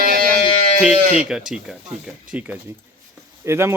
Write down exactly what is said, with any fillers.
ਠੀਕ ਠੀਕ ਆ ਠੀਕ ਆ ਠੀਕ ਆ ਠੀਕ ਆ ਜੀ ਇਹਦਾ